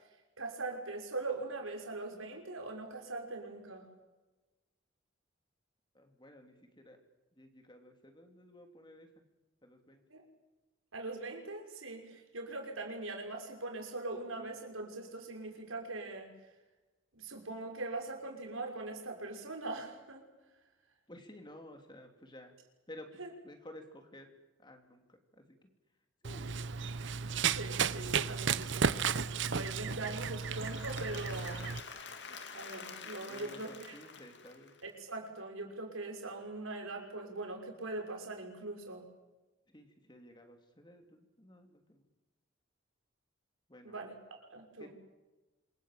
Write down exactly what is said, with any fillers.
¿Casarte solo una vez a los veinte o no casarte nunca? Ah, bueno, ni siquiera ya he llegado a esa edad, no les voy a poner esa, a los veinte. ¿A los veinte? Sí, yo creo que también, y además si pones solo una vez, entonces esto significa que supongo que vas a continuar con esta persona. Pues sí, no, o sea, pues ya, pero pues mejor escoger a nunca, así que sí. Sí, sí, yo también escojo eso. A ver, veinte años es pronto, pero a ver, yo, yo Volvemos a creo los que, quince, ¿sabes? exacto, yo creo que es a una edad, pues bueno, que puede pasar incluso. Sí, sí, sí ha llegado a suceder, entonces no, no tengo. Bueno, Vale, ahora ¿qué, tú.